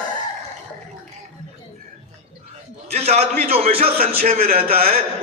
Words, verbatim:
जिस आदमी जो हमेशा संशय में रहता है